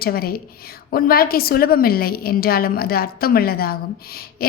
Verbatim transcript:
பெற்றவரே, உன் வாழ்க்கை சுலபமில்லை என்றாலும் அது அர்த்தமுள்ளதாகும்.